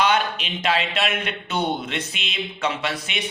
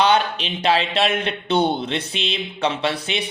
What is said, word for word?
are entitled to receive compensation